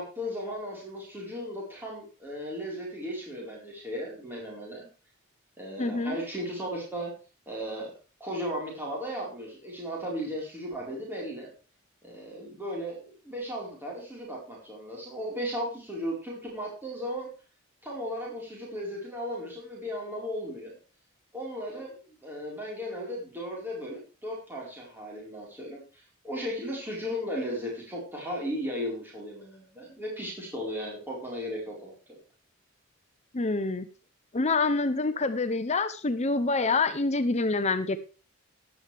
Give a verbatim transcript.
Baktığın zaman aslında sucuğun da tam e, lezzeti geçmiyor bence şeye, menemene. E, Hı hı. Hani çünkü sonuçta e, kocaman bir tavada yapmıyorsun. İçine atabileceğin sucuk adedi belli. E, böyle beş altı tane sucuk atmak zorundasın. O beş altı sucuğu tüm tüm attığın zaman tam olarak o sucuk lezzetini alamıyorsun ve bir anlamı olmuyor. Onları e, ben genelde dörde bölüp dört parça halinden söylüyorum. O şekilde sucuğun da lezzeti çok daha iyi yayılmış oluyor menemene ve pişmiş de oluyor, yani korkmana gerek yok o noktada. Hmm. Ama anladığım kadarıyla sucuğu bayağı ince dilimlemem